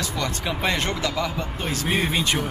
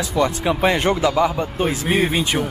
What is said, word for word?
Esportes, campanha Jogo da Barba dois mil e vinte e um.